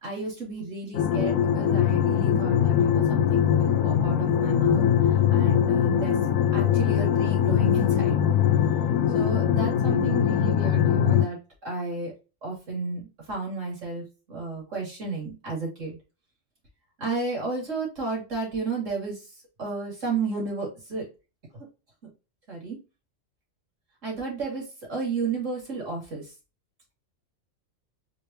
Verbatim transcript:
I used to be really scared because I really thought that you know something will pop out of my mouth, and uh, there's actually a tree growing inside me. So that's something really weird, you know, that I often found myself uh, questioning as a kid. I also thought that you know there was uh, some universal sorry I thought there was a universal office